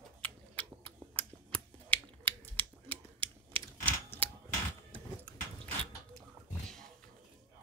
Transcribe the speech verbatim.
(no speech)